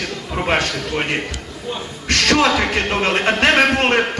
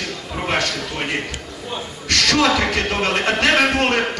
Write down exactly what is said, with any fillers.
Пробачте, Тоні. Що таке довели? А де ви були?